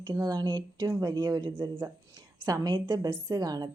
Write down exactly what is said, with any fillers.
ക്കുന്നതാണ് ഏറ്റവും വലിയ ഒരു ദുരിതം. സമയത്ത് ബസ് കാണത്തില്ല.